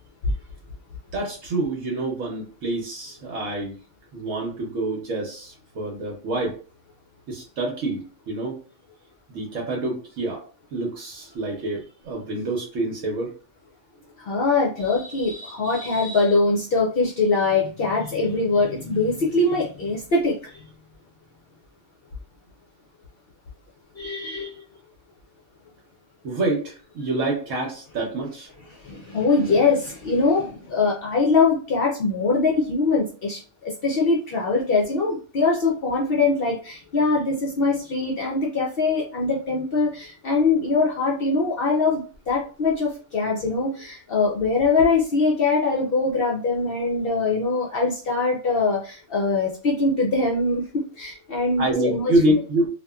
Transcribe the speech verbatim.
That's true. You know, one place I want to go just for the vibe is Turkey. You know, the Cappadocia looks like a, a window screensaver. Ah, Turkey, hot air balloons, Turkish delight, cats everywhere. It's basically my aesthetic. Wait, you like cats that much? Oh, yes. You know, uh, I love cats more than humans, es- especially travel cats. You know, they are so confident, like, yeah, this is my street, and the cafe, and the temple, and your heart. You know, I love that much of cats. You know, uh, wherever I see a cat, I'll go grab them, and, uh, you know, I'll start uh, uh, speaking to them, I and so mean, you much need fun. you